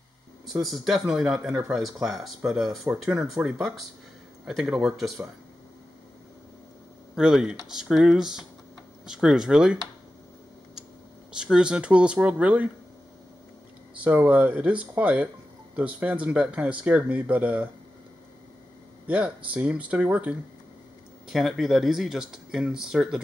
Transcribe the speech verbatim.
So this is definitely not enterprise class, but uh, for two hundred forty bucks, I think it'll work just fine. Really, screws, screws, really? Screws in a toolless world, really? So uh, it is quiet. Those fans in back kind of scared me, but uh, yeah, it seems to be working. Can it be that easy? Just insert the